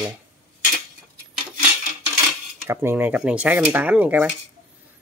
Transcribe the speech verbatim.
này. Cặp này này cặp này sáu trăm tám mươi nha các bác.